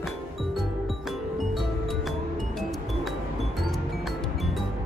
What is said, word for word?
(no speech)